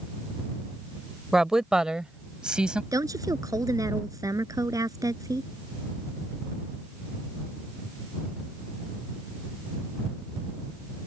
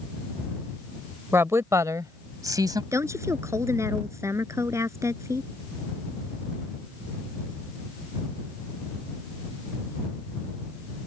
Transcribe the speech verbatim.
Rub with butter. Season. Don't you feel cold in that old summer coat? Asked Betsy.